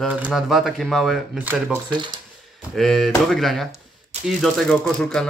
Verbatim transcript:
na, na dwa takie małe mystery boxy yy, do wygrania. I do tego koszulka